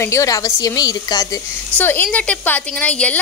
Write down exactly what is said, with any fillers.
வேண்டிய ஒரு அவசியமே இருக்காது. ஸோ இந்த டிப் பார்த்தீங்கன்னா எல்லா